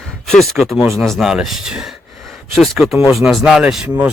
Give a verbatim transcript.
Wszystko tu można znaleźć. Wszystko tu można znaleźć.